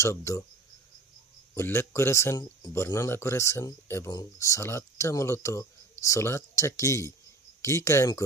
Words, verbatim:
শব্দ উল্লেখ করেছেন, বর্ণনা করেছেন এবং সালাতটা মূলত সালাতটা কি কি কায়েম